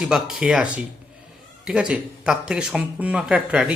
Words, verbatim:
বা খেয়ে আসি, ঠিক আছে, তার থেকে সম্পূর্ণ একটা ট্র্যাডিশন